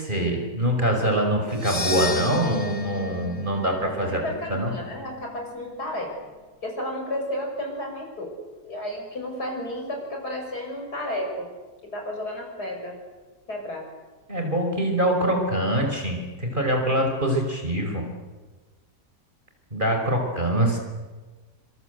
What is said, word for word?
Sei. No caso, ela não fica boa, não? Não, não, não dá pra fazer a Fica pizza, não? fraquinha, né? Acaba que não tareca. Porque se ela não cresceu é porque não fermentou. E aí o que não fermenta fica parecendo um tareco, que dá pra jogar na pedra, quebrar. É bom que dá o crocante. Tem que olhar pelo lado positivo. Dá a crocância.